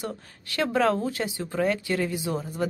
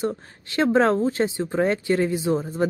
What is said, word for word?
ще брав участь у проєкті «Ревізор» з